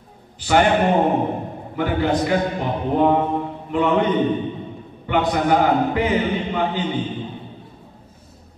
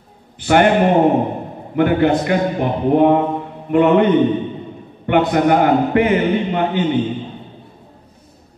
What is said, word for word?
Saya mau menegaskan bahwa melalui pelaksanaan P lima ini